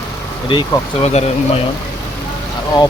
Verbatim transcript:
এটাই কক্সবাজারের উন্নয়ন। আর